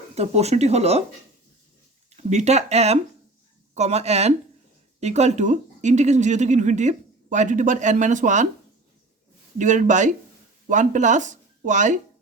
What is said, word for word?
তো প্রশ্নটি হলো beta M comma N equal to integration zero থেকে infinity Y to the power N minus one divided by one plus Y